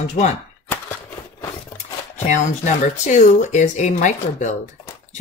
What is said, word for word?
Challenge one. Challenge number two is a micro build.